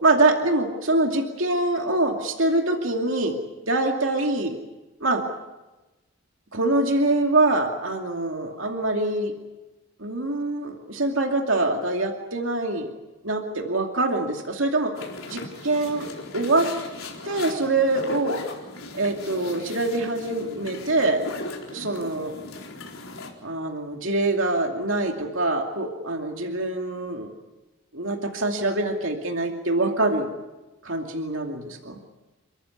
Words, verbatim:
ま、だでも、その実験をしてる時に、だいたい、まあこの事例は、あの、あんまり、うーん、先輩方がやってないなって分かるんですか？それとも実験終わって、それを、えっと、調べ始めて、その、あの、事例がないとか、こう、あの、自分がたくさん調べなきゃいけないって分かる感じになるんですか？